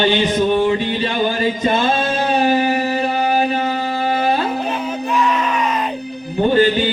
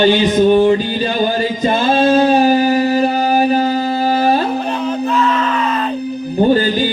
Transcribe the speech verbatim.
आई सोडिल्यावर चाराना Murli